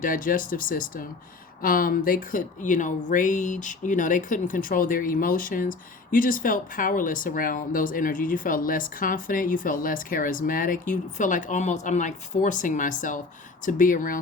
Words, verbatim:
digestive system. Um, they could, you know, rage, you know, they couldn't control their emotions. You just felt powerless around those energies. You felt less confident. You felt less charismatic. You feel like almost, I'm like forcing myself to be around